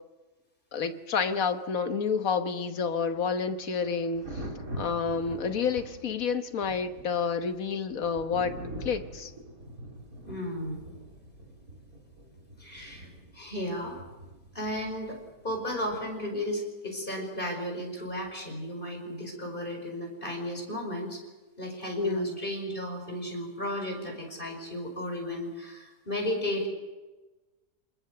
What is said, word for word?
like trying out no, new hobbies or volunteering. Um, a real experience might uh, reveal uh, what clicks. Hmm. Yeah, and purpose often reveals itself gradually through action. You might discover it in the tiniest moments, like helping a Hmm. stranger, finishing a project that excites you, or even meditating